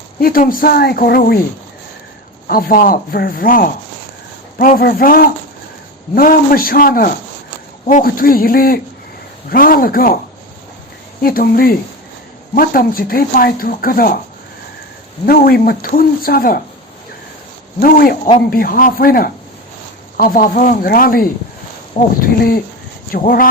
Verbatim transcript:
Itom sai korawi ava verra pra verra na mashana okutui hili ralaga itom li matam chi thei pai tu kada nawi mathun sada nawi on behalf ina ava vang rali okutui li johora